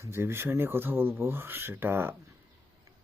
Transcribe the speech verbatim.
যে বিষয় নিয়ে কথা বলবো সেটা